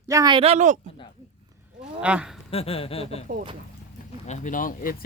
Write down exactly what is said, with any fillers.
อย่าให้เด้อลูกอ่ะพี่น้องเอฟ